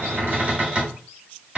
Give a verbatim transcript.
(no speech)